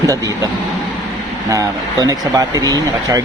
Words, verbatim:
dito na connect sa battery, naka-charge